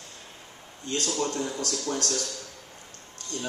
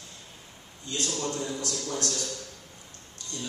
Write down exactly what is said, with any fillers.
Y eso puede tener consecuencias en la